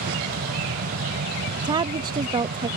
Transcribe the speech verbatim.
Tad reached his belt, tucked